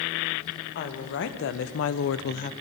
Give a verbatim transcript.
I will write them if my lord will have